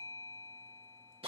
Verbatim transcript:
(no speech)